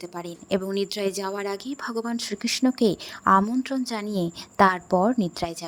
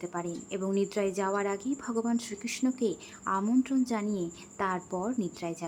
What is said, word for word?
করতে পারেন এবং নিদ্রায় যাওয়ার আগেই ভগবান শ্রীকৃষ্ণকে আমন্ত্রণ জানিয়ে তারপর নিদ্রায় যাবেন।